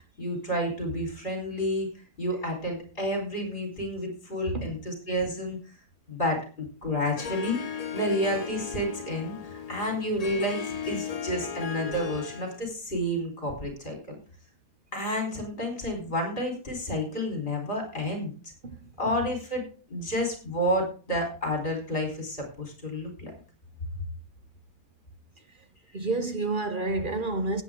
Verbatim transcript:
You try to be friendly, you attend every meeting with full enthusiasm, but gradually the reality sets in and you realize it's just another version of the same corporate cycle. And sometimes I wonder if this cycle never ends or if it just what the adult life is supposed to look like. Yes, you are right. And honestly,